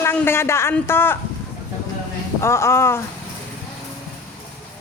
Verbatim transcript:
lang nga daan to. Oo.